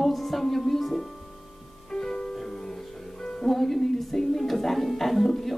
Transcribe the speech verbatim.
Moses on your music? Well, you need to see me because I, I hook you